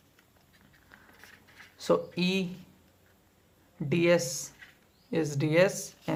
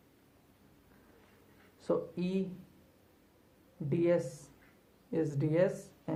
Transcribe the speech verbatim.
So E ds is ds